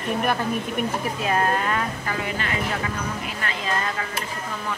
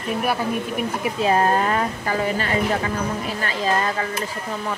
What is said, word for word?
Rindu akan nyicipin sedikit ya. Kalau enak Rindu akan ngomong enak ya. Kalau Lusit ngomong